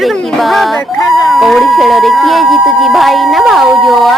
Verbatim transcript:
ଦେଖିବା କଉଡ଼ି ଖେଳରେ କିଏ ଜିତୁଛି ଭାଇ ନା ଭାଉଜ।